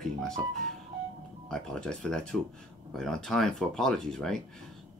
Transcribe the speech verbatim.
repeating myself. I apologize for that too. Right on time for apologies, right?